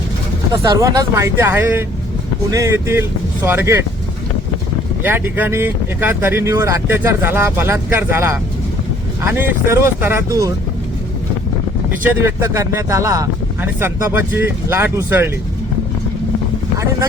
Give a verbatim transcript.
आता सर्वांनाच माहिती आहे, पुणे येथील स्वारगेट या ठिकाणी एका तरुणीवर अत्याचार झाला, बलात्कार झाला आणि सर्व स्तरातून निषेध व्यक्त करण्यात आला आणि संतापाची लाट उसळली. आणि